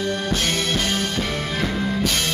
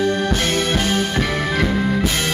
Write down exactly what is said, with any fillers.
(no speech)